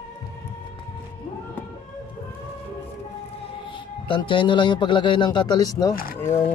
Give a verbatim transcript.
Tansyahin nyo lang yung paglagay ng catalyst, no? Yung